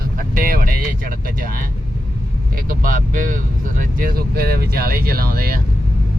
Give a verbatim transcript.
ਖੱਟੇ ਬੜੇ ਜੇ ਚੜਕ ਚ ਹੈ ਇੱਕ ਬਾਬੇ ਰੱਜੇ ਸੁੱਕੇ ਦੇ ਵਿਚਾਲੇ ਹੀ ਚਲਾਉਂਦੇ ਆ।